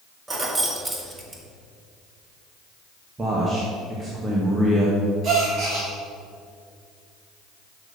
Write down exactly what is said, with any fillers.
"Bosh!" exclaimed Maria.